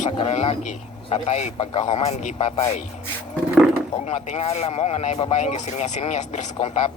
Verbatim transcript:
sa kalalaki, atay pagkahuman gipatay. Og matingala mo nga naay babaeng gisimyas-simyas diri sa kong tap.